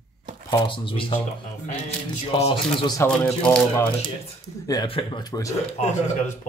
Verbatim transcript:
Parsons was telling no Parsons was telling me all about it. Yeah, pretty much. Parsons got his